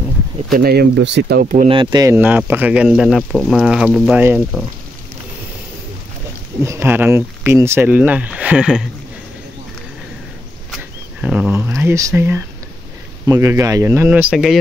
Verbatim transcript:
Ito na yung blue sitaw po natin. Napakaganda na po mga kababayan. Oh. Parang pinsel na. Oh, ayos na yan. Magagayon. Ano mas nagayon?